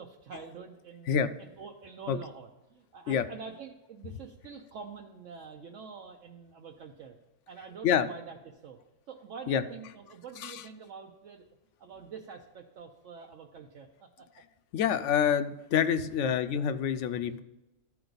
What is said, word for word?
of childhood in Yeah. in, O- in Old Okay. Lahore. And, Yeah. and I think this is still common, uh, you know, in our culture. And I don't know Yeah. why that is so. So why do you Yeah. think? uh, What do you think about uh, about this aspect of uh, our culture? Yeah. Uh, that is, uh, you have raised a very